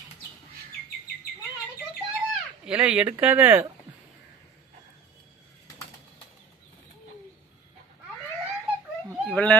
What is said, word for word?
இல்ல எடுக்காத. இவ்வளவு